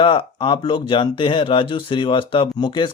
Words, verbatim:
आप लोग जानते हैं राजू श्रीवास्तव मुकेश